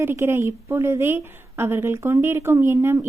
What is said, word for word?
இருக்கிற இப்பொழுதே அவர்கள் கொண்டிருக்கும் எண்ணம்